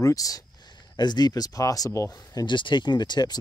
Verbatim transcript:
roots as deep as possible and just taking the tips